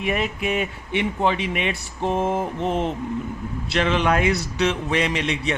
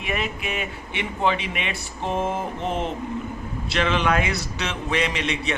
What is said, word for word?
किया है कि इन कोऑर्डिनेट्स को वो जनरलाइज्ड वे में लिख दिया